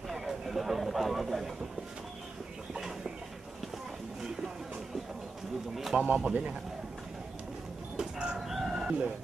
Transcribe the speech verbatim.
มองมองผมนิดนึงครับเลย